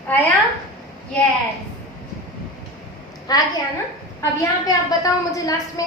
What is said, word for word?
आया? यस, आ गया ना। अब यहाँ पे आप बताओ मुझे लास्ट में